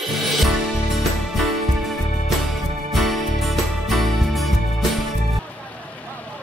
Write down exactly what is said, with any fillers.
(no speech)